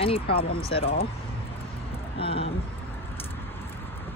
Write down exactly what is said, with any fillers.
any problems at all. Um,